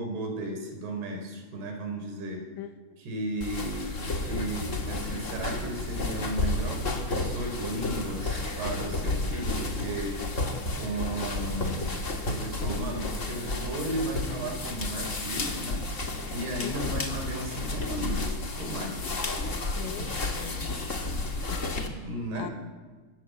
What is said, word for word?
robô desse, doméstico, né, vamos dizer, Hum. que, que assim, será que ele seria melhor professor de línguas para o seu filho do que um professor humano? Porque ele vai falar com um artista, né? E ainda vai fazer assim, como mais? Né?